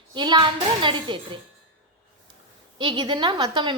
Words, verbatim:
ಇಲ್ಲ ಅಂದರೆ ನಡಿತೈತ್ರಿ. ಈಗ ಇದನ್ನು ಮತ್ತೊಮ್ಮೆ